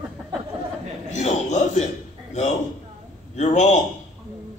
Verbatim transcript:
You don't love him. No, you're wrong.